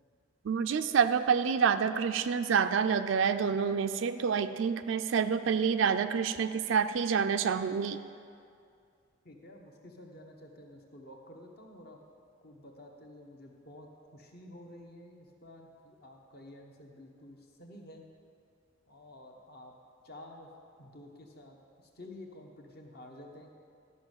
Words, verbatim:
मुझे सर्वपल्ली राधाकृष्ण ज़्यादा लग रहा है दोनों में से, तो आई थिंक मैं सर्वपल्ली राधाकृष्ण के साथ ही जाना चाहूंगी। ठीक है, हम उसके साथ जाना चाहते हैं, मैं उसको लॉक कर देता हूँ। और आपको बताते हुए मुझे बहुत खुशी हो रही है इस बार कि आपका ये आंसर बिल्कुल सही है। और आप चार दो के साथ स्टिल ये कंपटीशन हार जाते हैं।